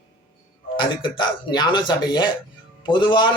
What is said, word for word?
அதுக்குத்தான் ஞான சபையை பொதுவான